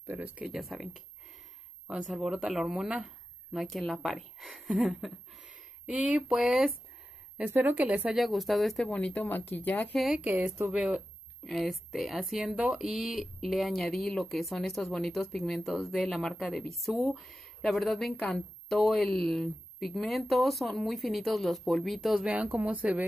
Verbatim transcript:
pero es que ya saben que cuando se alborota la hormona, no hay quien la pare. Y pues, espero que les haya gustado este bonito maquillaje que estuve este, haciendo y le añadí lo que son estos bonitos pigmentos de la marca de Bisú. La verdad me encantó el pigmento, son muy finitos los polvitos, vean cómo se ve